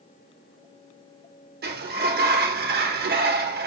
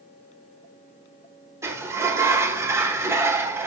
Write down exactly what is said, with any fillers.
(no speech)